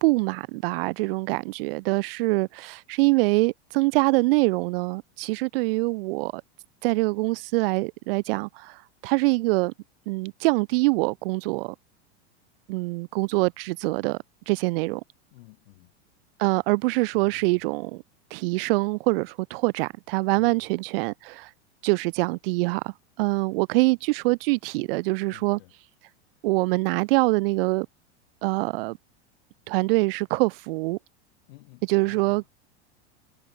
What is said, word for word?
不满吧，这种感觉的是是因为增加的内容呢，其实对于我在这个公司来来讲，它是一个，嗯，降低我工作嗯，工作职责的这些内容。嗯嗯。呃，而不是说是一种提升或者说拓展，它完完全全就是降低哈。呃，我可以具说具体的，就是说，是。我们拿掉的那个，呃，团队是客服，嗯嗯，也就是哦。说